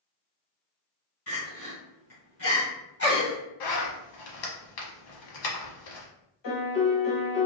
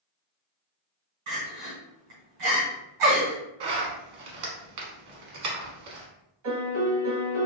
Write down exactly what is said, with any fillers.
(no speech)